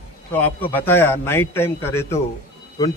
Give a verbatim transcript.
तो आपको बताया नाइट टाइम करे तो